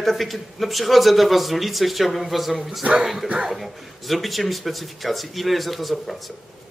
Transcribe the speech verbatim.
etapie, kiedy no, przychodzę do was z ulicy, chciałbym was zamówić stronę internetową. Zrobicie mi specyfikację, ile ja za to zapłacę?